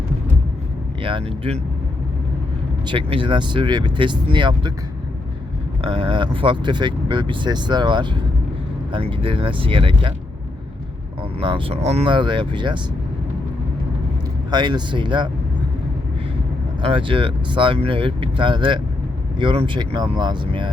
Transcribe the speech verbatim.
Yani dün Çekmece'den Silivri'ye bir testini yaptık. Ee, ufak tefek böyle bir sesler var. Hani giderilmesi gereken. Ondan sonra onları da yapacağız. Hayırlısıyla aracı sahibine verip bir tane de yorum çekmem lazım yani.